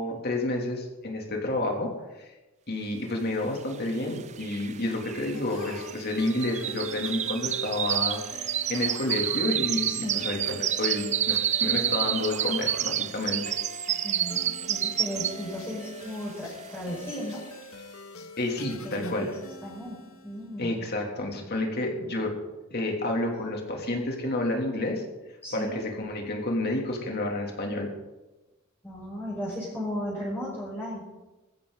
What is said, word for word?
tres meses en este trabajo y, y pues me ha ido bastante bien y, y es lo que te digo, pues, pues el inglés que yo aprendí cuando estaba en el colegio y, y pues ahorita me, estoy, me, me está dando de comer básicamente. Sí, pero es que lo que es como tra traducir, ¿no? Eh, sí, tal cual. Exacto, entonces ponle que yo eh, hablo con los pacientes que no hablan inglés para que se comuniquen con médicos que no hablan español. No, y lo haces como en remoto, online.